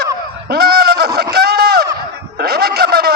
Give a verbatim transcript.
నాలుగు సెకండ్లు వెనుకబడి